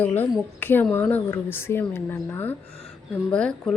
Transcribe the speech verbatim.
இவ்வளோ முக்கியமான ஒரு விஷயம் என்னென்னா, நம்ம குல